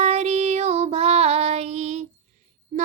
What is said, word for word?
भाई